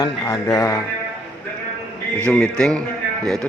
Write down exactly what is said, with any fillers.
Ada Zoom meeting, yaitu